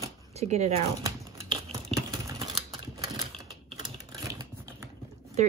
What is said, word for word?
to get it out. There